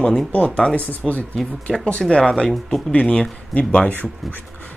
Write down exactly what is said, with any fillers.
implantar nesse dispositivo que é considerado aí um topo de linha de baixo custo.